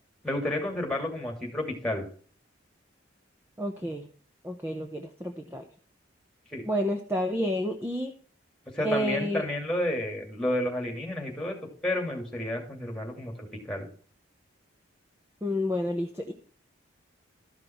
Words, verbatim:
Me gustaría conservarlo como así tropical. Ok, ok, lo quieres tropical. Sí. Bueno, está bien. Y O sea, también, el, también lo de, lo de los alienígenas y todo eso, pero me gustaría conservarlo como tropical. mm, bueno, listo.